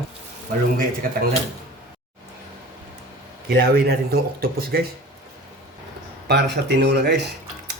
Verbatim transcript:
malunggay at saka tanglad. Kilawin natin itong octopus guys. Para sa tinola guys.